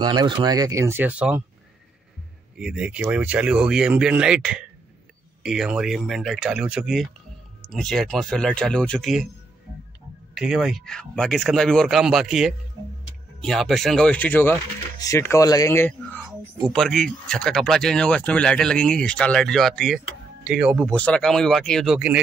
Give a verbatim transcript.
गाना भी सुनाया गया, एक एनसीएस सॉन्ग। ये देखिए भाई, वो चालू हो गई है एम्बिएंट लाइट। ये हमारी एम्बिएंट लाइट चालू हो चुकी है, नीचे एटमॉस्फेयर लाइट चालू हो चुकी है। ठीक है भाई, बाकी इसके अंदर अभी और काम बाकी है। यहाँ पे स्टैंड कवर स्टिच होगा, सीट कवर लगेंगे, ऊपर की छत का कपड़ा चेंज होगा, इसमें भी लाइटें लगेंगी, स्टार लाइट जो आती है। ठीक है, वो भी बहुत सारा काम अभी बाकी है जो कि